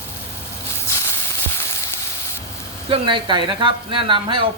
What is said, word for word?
เครื่องในไก่นะครับแนะนำให้เอา